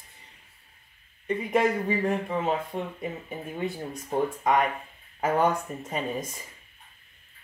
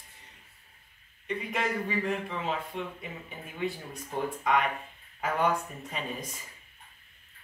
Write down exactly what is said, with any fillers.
If you guys remember my foot in, in the original sports, I I lost in tennis.